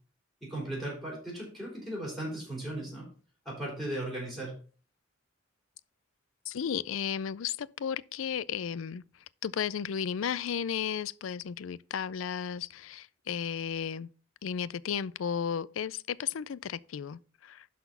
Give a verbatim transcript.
Y completar par de hecho, creo que tiene bastantes funciones, ¿no? Aparte de organizar. Sí, eh, me gusta porque em, tú puedes incluir imágenes, puedes incluir tablas, eh, líneas de tiempo. Es, es bastante interactivo.